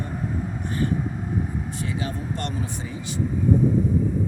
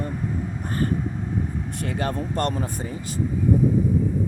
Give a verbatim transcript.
Enxergava um palmo na frente.